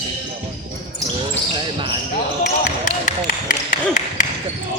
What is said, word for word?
太难了。